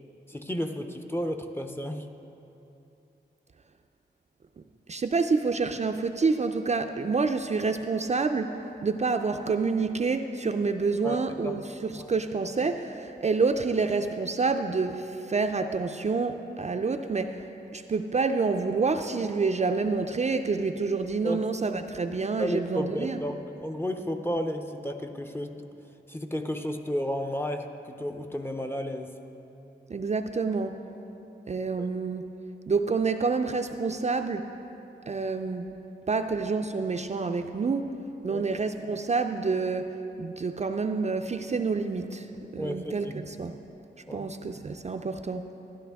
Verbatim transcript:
C'est qui le fautif, toi ou l'autre personne? Je ne sais pas s'il faut chercher un fautif, en tout cas, moi je suis responsable de ne pas avoir communiqué sur mes besoins ah, ou sur ce que je pensais, et l'autre il est responsable de faire attention à l'autre, mais je ne peux pas lui en vouloir si je ne lui ai jamais montré et que je lui ai toujours dit non, non, ça va très bien, j'ai besoin de rien. Donc, en gros, il faut parler si tu as quelque chose, si quelque chose te rend mal ou te met mal à l'aise. Exactement. Et, euh, donc on est quand même responsable, euh, pas que les gens sont méchants avec nous, mais on est responsable de, de quand même fixer nos limites, euh, ouais, quelles qu'elles soient. Je pense que c'est important.